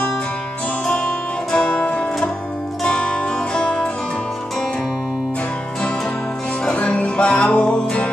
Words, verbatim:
Southern Bible